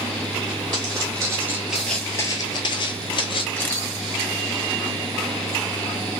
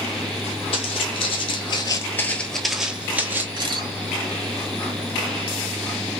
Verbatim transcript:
(no speech)